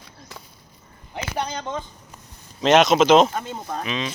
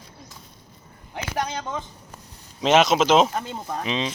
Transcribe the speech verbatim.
May isda kaya, boss? May ako ba to? Ami mo pa? Mm.